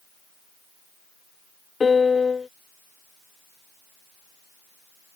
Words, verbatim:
(no speech)